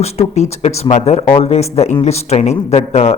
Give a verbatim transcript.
used to teach its mother always the English training that uh,